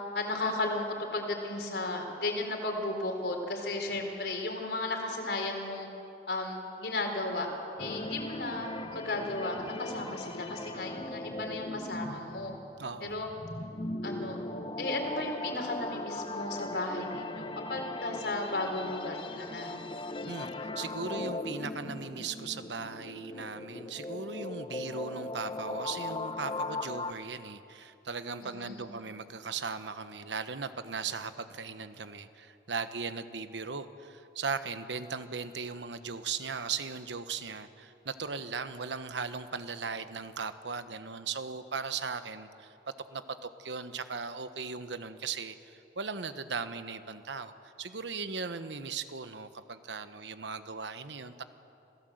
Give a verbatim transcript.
Ah, nakakalungkot 'to pagdating sa ganyan na pagbubukod kasi siyempre yung mga nakasanayan mong, um, ginagawa, eh, hindi mo na magagawa na kasama sila kasi nga yun nga iba na yung kasama mo. Oo. Pero ano, eh, ano ba yung pinaka-nami-miss mo sa bahay ninyo kapag nasa bagong lugar ka na? Hmm, siguro yung pinaka nami-miss ko sa bahay namin, siguro yung biro nung papa ko. Kasi yung papa ko joker yan, eh. Talagang 'pag Mm, nandun kami magkakasama kami, lalo na 'pag nasa hapagkainan kami, lagi yan nagbibiro. Sa'kin bentang-bente yung mga jokes niya kasi yung jokes niya natural lang, walang halong panlalait ng kapwa, gano'n. So, para sa'kin patok na patok yun, tsaka okey yung gano'n kasi walang nadadamay na ibang tao. Siguro yun yung nami-miss ko 'no, kapagka ano, yung mga gawain na yun ta